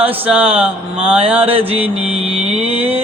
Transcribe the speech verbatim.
আশা মায়ার জিনিস